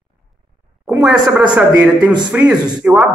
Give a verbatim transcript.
Como essa abraçadeira tem os frisos, eu